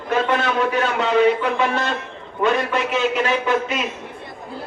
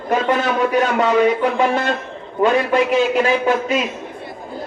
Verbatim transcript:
कल्पना मोतीराम भावे एकोणपन्नास, वरील पैकी एकी नाही पस्तीस.